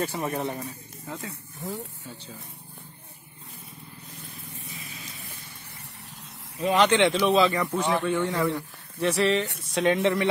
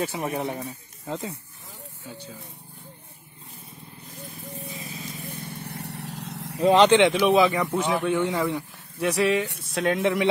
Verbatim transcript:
Injection वगैरह लगाना आते हैं? अच्छा, तो आते रहते लोग आगे यहाँ पूछने कोई होगी ना, जैसे सिलेंडर मिला